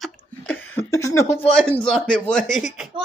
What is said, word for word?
There's no buttons on it, Blake.